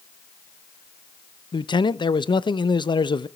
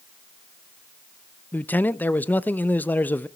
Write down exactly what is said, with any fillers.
Lieutenant, there was nothing in those letters of